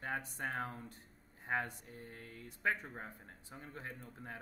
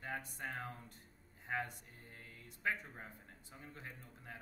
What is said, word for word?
that sound has a spectrograph in it. So I'm going to go ahead and open that up.